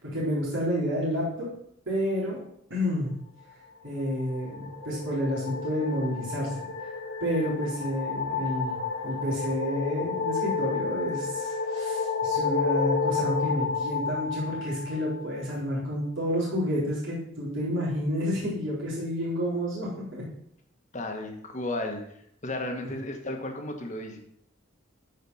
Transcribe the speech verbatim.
porque me gusta la idea del laptop, pero eh, pues por el asunto de movilizarse. Pero pues eh, el, el P C de escritorio es, es una cosa que me tienta mucho porque es que lo puedes armar con todos los juguetes que tú te imagines y yo que soy bien gomoso. Tal cual. O sea, realmente es, es tal cual como tú lo dices.